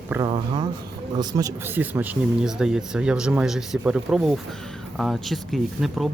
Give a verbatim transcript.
Прага. Смач... Всі смачні, мені здається. Я вже майже всі перепробував. А чизкейк не пробував.